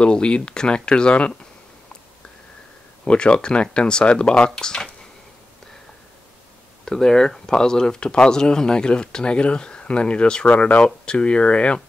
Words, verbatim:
little lead connectors on it, which I'll connect inside the box to there, positive to positive, negative to negative, and then you just run it out to your amp.